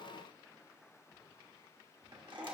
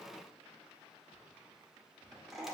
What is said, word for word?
(no speech)